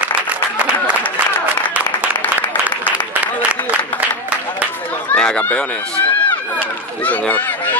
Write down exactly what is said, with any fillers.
Venga, campeones. Sí, señor.